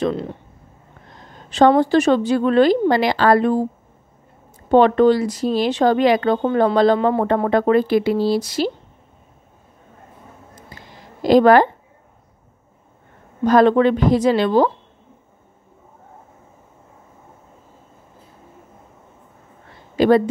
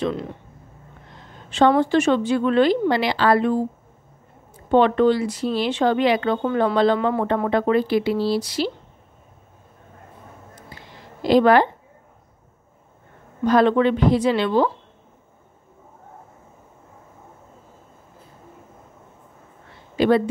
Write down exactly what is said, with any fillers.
জন্য। সমস্ত সবজিগুলোই মানে আলু, পটল, ঝিঙে সবই একরকম লম্বা লম্বা মোটা মোটা করে কেটে নিয়েছি। এবার ভালো করে ভেজে নেব। এবার